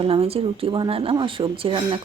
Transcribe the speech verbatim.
আমি যে রুটি বানালাম আর সবজি রান্না